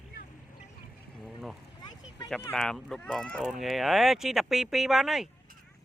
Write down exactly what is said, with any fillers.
nó chập đàm đục bóng ồn nghề ấy chi tập pi pi ban đây